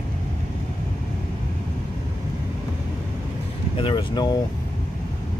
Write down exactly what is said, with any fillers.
And there was no